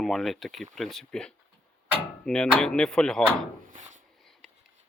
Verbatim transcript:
Нормальний такий, в принципі, не, не, не фольга.